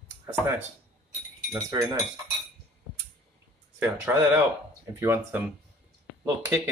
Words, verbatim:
That's nice. That's very nice. So yeah, try that out if you want some little kick